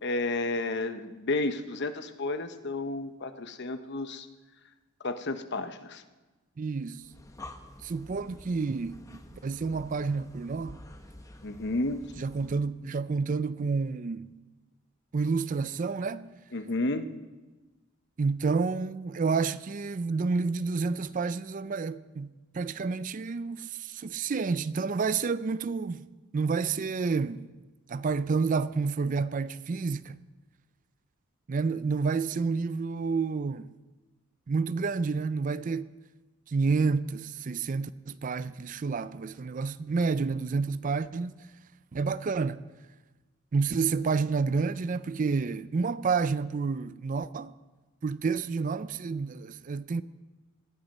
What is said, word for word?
É, beijo, duzentas folhas dão quatrocentas páginas. Isso. Supondo que vai ser uma página por nó, uhum. já contando, já contando com, com ilustração, né? Uhum. Então, eu acho que de um livro de duzentas páginas é praticamente o suficiente. Então, não vai ser muito... Não vai ser... Apartando, como for ver a parte física, né? Não vai ser um livro muito grande, né? Não vai ter quinhentas, seiscentas páginas, aquele chulapa. Vai ser um negócio médio, né? duzentas páginas é bacana. Não precisa ser página grande, né? Porque uma página por nó, por texto de nó, não precisa, tem